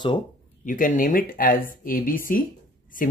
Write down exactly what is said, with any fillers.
So you can name it as A B C.